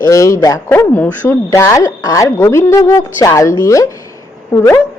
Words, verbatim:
এই দেখো মুসুর ডাল আর গোবিন্দভোগ চাল দিয়ে পুরো